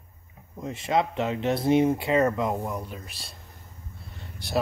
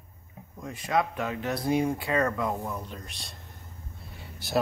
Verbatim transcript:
Boy, Shop Dog doesn't even care about welders.